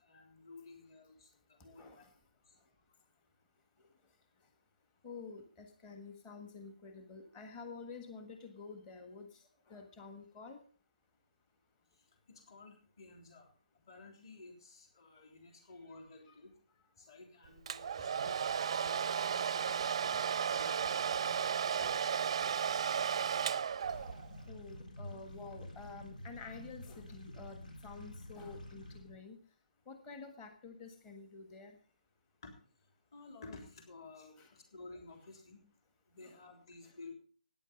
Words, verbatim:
and rolling hills, the whole nine yards. Oh, Tuscany sounds incredible. I have always wanted to go there. What's the town called? It's called Pienza. Apparently, it's a UNESCO World Heritage Site and it has Oh, uh, wow. Um, an ideal city. Uh, that sounds so intriguing. What kind of activities can you do there? a lot of uh, exploring. Obviously, they have these big